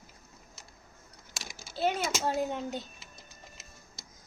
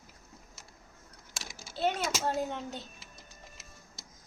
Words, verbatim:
ਇਹ ਨਹੀਂ ਆਪਾਂ ਵਾਲੇ ਲਾਂਡੇ